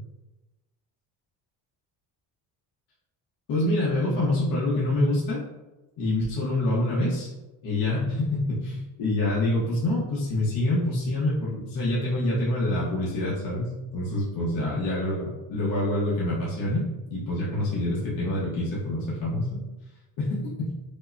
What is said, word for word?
Pues mira, me hago famoso por algo que no me gusta y solo lo hago una vez y ya. Y ya digo, pues no, pues si me siguen, pues síganme porque, o sea, ya tengo, ya tengo la publicidad, ¿sabes? Entonces, pues ya, ya hago, lo- luego hago algo que me apasione y pues ya con los seguidores que tengo de lo que hice, pues va a ser famoso.